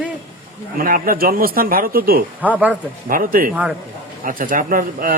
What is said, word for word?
মানে আপনার জন্মস্থান ভারতে তো? হ্যাঁ ভারতে। ভারতে? ভারতে। আচ্ছা আচ্ছা। আপনার